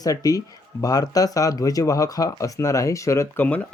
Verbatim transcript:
साठी भारताचा ध्वजवाहक हा असणार आहे शरद कमल